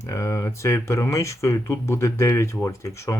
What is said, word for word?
цією перемичкою, тут буде дев'ять вольт. Якщо